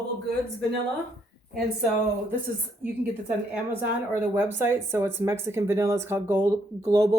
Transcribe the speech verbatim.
Goods vanilla. And so this is, you can get this on Amazon or the website. So it's Mexican vanilla. It's called Gold, Global